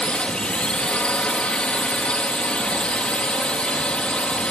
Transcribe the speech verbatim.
(no speech)